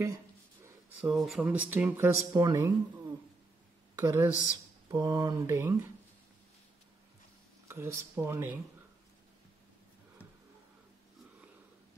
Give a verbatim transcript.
Okay, so from the stream corresponding corresponding corresponding